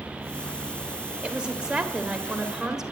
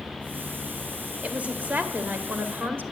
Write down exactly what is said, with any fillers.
It was exactly like one of Hans'